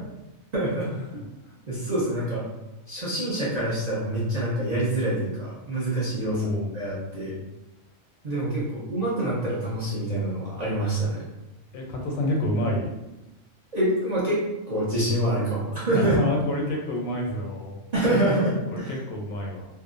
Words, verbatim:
そうですね、なんか、初心者からしたらめっちゃなんかやりづらいというか、難しい要素がいっぱいあって、でも結構上手くなったら楽しいみたいなのはありましたね。え、カツオさん結構うまい？え、まあ結構自信はあるかも。ああ、これ結構うまいぞ。これ結構うまいわ。